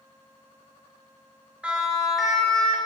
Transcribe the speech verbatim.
(no speech)